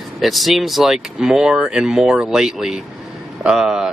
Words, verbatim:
It seems like more and more lately, uh,